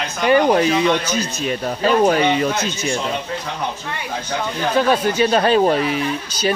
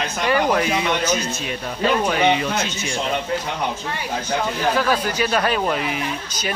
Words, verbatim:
黑尾鱼有季节的，黑尾鱼有季节的，非常好吃。来，小姐，这个时间的黑尾鱼鲜。